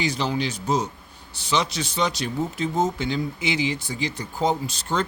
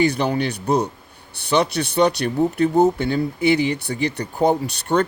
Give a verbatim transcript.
on this book. Such and such and whoop-de-whoop, and them idiots will get to quoting script